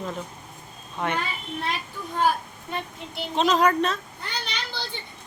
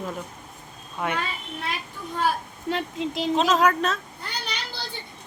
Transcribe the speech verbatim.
ভালো হয়। কোনো হার্ড না।